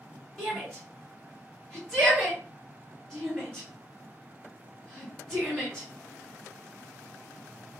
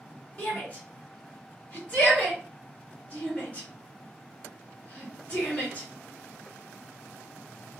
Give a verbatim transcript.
Damn it! Damn it! Damn it! Damn it!